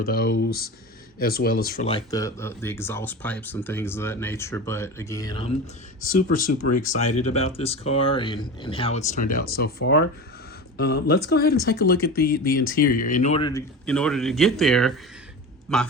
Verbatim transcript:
those, as well as for like the, the the exhaust pipes and things of that nature. But again, I'm super super excited about this car and and how it's turned out so far. Uh, let's go ahead and take a look at the the interior. In order to in order to get there, my